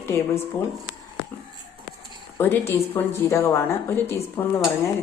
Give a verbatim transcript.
Table spoon ഒരു teaspoon ജീരകമാണ്. ഒരു teaspoon എന്ന് പറഞ്ഞാൽ